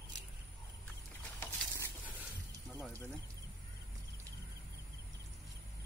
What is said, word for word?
อร่อยไปเลย